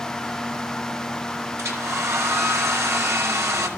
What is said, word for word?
(no speech)